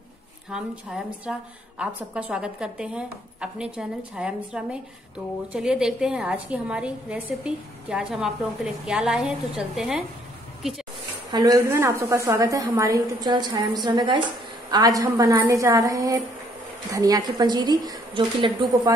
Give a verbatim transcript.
हम छाया मिश्रा आप सबका स्वागत करते हैं अपने चैनल छाया मिश्रा में। तो चलिए देखते हैं आज की हमारी रेसिपी कि आज हम आप लोगों के लिए क्या लाए हैं। तो चलते हैं किचन। हेलो एवरीवन, आप सबका स्वागत है हमारे यूट्यूब चैनल छाया मिश्रा में। गाइस, आज हम बनाने जा रहे हैं धनिया की पंजीरी, जो कि लड्डू गोपाल